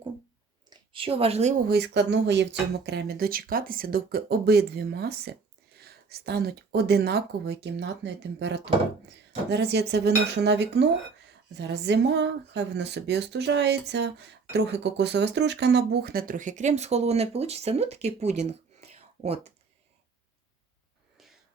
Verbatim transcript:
руку. Що важливого і складного є в цьому кремі? Дочекатися, доки обидві маси стануть одинакової кімнатної температури. Зараз я це виношу на вікно, зараз зима, хай воно собі остужається, трохи кокосова стружка набухне, трохи крем схолоне, получиться, ну, такий пудінг. От.